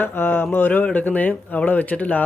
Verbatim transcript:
നമ്മൾ ഓരോ എടുക്കുന്നതും അവിടെ വെച്ചിട്ട്